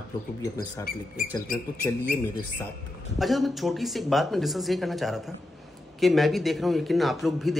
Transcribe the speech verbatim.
आप लोग को भी अपने साथ लेके चलते हैं, तो चलिए मेरे साथ। अच्छा, मैं छोटी सी एक बात मैं डिस्कस ये करना चाह रहा था कि मैं भी देख रहा हूँ, लेकिन आप लोग भी